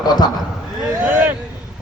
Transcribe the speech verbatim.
কথা না।